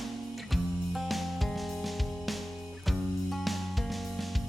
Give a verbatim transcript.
(no speech)